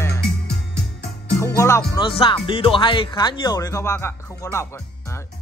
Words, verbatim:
Không có lọc, nó giảm đi độ hay khá nhiều đấy các bác ạ. Không có lọc ấy. Đấy.